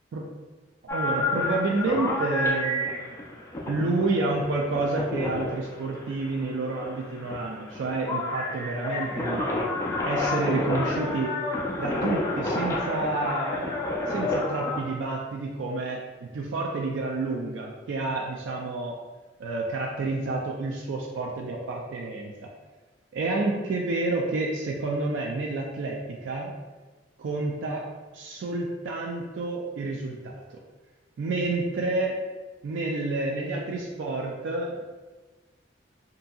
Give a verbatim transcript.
Pro- allora, probabilmente lui ha un qualcosa che altri sportivi nei loro ambiti non hanno, cioè il fatto veramente di essere riconosciuti da tutti senza, senza troppi dibattiti come il più forte di gran lunga, che ha, diciamo, eh, caratterizzato il suo sport di appartenenza. È anche vero che secondo me nell'atletica conta soltanto il risultato, mentre nel- negli altri sport